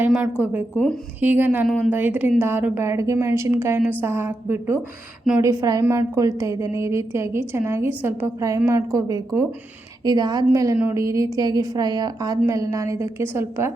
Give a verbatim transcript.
Fry ಮಾಡ್ಕೋಬೇಕು. ಈಗ ನಾನು ಒಂದು ಐದರಿಂದ ಆರು ಬ್ಯಾಡಗಿ ಮೆಣಸಿನ್ಕಾಯನ್ನು ಸಹ ಹಾಕಿಬಿಟ್ಟು ನೋಡಿ ಫ್ರೈ ಮಾಡ್ಕೊಳ್ತಾ ಇದ್ದೇನೆ. ಈ ರೀತಿಯಾಗಿ ಚೆನ್ನಾಗಿ ಸ್ವಲ್ಪ ಫ್ರೈ ಮಾಡ್ಕೋಬೇಕು. ಇದಾದಮೇಲೆ ನೋಡಿ ಈ ರೀತಿಯಾಗಿ ಫ್ರೈ ಆದಮೇಲೆ ನಾನು ಇದಕ್ಕೆ ಸ್ವಲ್ಪ